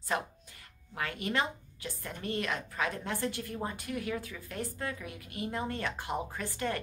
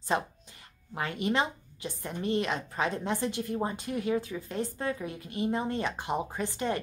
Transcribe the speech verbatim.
So my email, just send me a private message if you want to here through Facebook, or you can email me at call Krista at